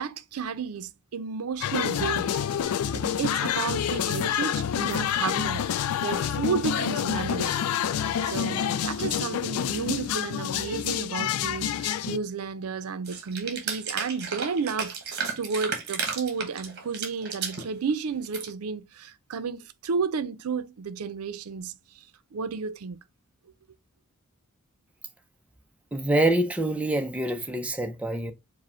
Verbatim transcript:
that carries emotional weight. It's about being rich in a family where food becomes a That is something beautiful and amazing about New, New Zealanders and their communities and their love towards the food and cuisines and the traditions which has been coming through the through the generations. What do you think? Very truly and beautifully said by you.